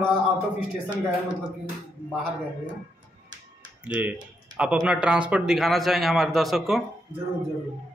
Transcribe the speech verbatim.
Out of station गए, मतलब कि बाहर गए हुए हैं जी। आप अपना ट्रांसपोर्ट दिखाना चाहेंगे हमारे दर्शक को? जरूर जरूर।